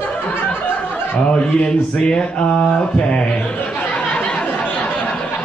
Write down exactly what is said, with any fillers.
Oh, you didn't see it? Oh, okay.